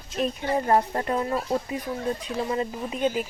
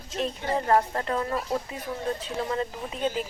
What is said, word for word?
এইখানের রাস্তাটা অতি সুন্দর ছিল, মানে দুদিকে দেখতে